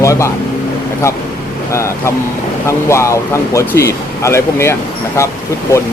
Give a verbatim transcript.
ร้อยบาทนะครับทำทั้งวาล์วทั้งหัวฉีดอะไรพวกนี้นะครับชุดบน